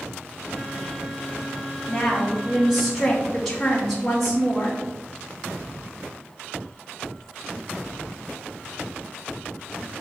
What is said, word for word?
Now Lim's strength returns once more.